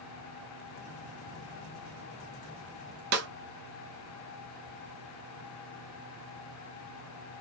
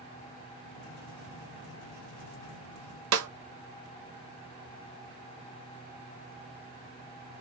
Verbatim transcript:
(no speech)